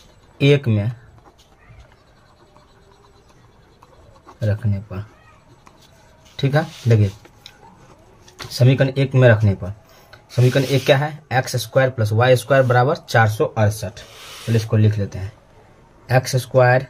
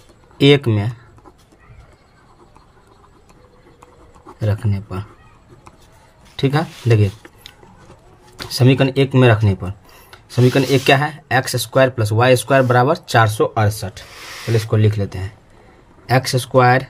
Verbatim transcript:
एक में रखने पर, ठीक है। देखिए समीकरण एक में रखने पर समीकरण एक क्या है, x square plus Y square बराबर चार सौ अड़सठ। चलिए इसको लिख लेते हैं, एक्स स्क्वायर